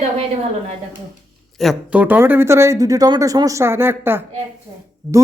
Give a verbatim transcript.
দেখো এটা ভালো না, দেখো এত টমেটোর ভিতরে এই দুটো টমেটো সমস্যা না একটা একটা